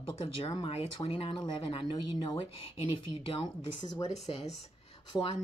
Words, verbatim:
book of Jeremiah twenty-nine eleven. I know you know it. And if you don't, this is what it says. For I